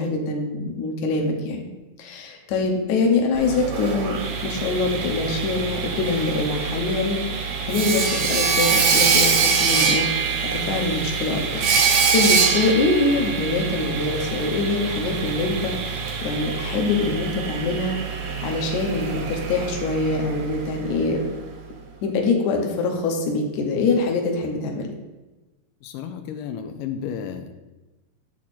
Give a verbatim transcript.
جدا من كلامك يعني. طيب يعني أنا عايزاك ت ما شاء الله ما تقلقش يعني ربنا هيلاقي لها حل يعني خلّيني بس أسألك كده أسئلة كده بحيث إن إيه أتفهم المشكلة أكتر. قُل لي كده إيه هي بدايات الإنجاز أو إيه هي الحاجات اللي أنت يعني حابب إن أنت تعملها علشان ترتاح شوية أو إن أنت يعني إيه يبقى ليك وقت فراغ خاص بيك كده، إيه الحاجات اللي تحب تعملها؟ بصراحة كده أنا باحب